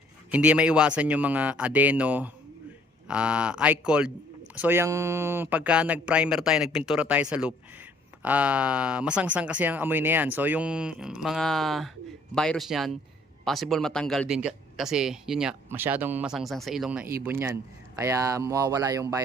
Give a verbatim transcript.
hindi maiwasan yung mga adeno, uh, eye cold. So yung pagka nag-primer tayo, nagpintura tayo sa loop, uh, masangsang kasi ang amoy na yan. So yung mga virus niyan, possible matanggal din kasi yun nga, masyadong masangsang sa ilong ng ibon yan. Kaya mawawala yung virus.